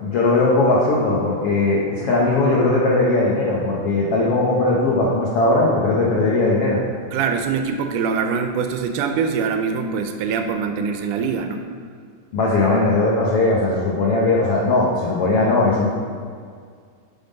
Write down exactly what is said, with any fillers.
Yo lo veo un poco absurdo porque es que ahora mismo yo creo que perdería dinero, porque tal y como compra el club a cómo está ahora, yo creo que perdería dinero. Claro, es un equipo que lo agarró en puestos de Champions y ahora mismo pues pelea por mantenerse en la liga, ¿no? Básicamente, entonces no sé, o sea, se suponía que, o sea, no, se suponía no, eso